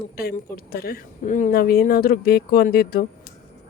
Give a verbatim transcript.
Time ಕೊಡ್ತಾರೆ. ನಾವೇನಾದರೂ ಬೇಕು ಅಂದಿದ್ದು